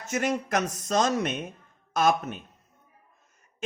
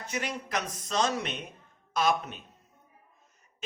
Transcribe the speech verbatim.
manufacturing concern में आपने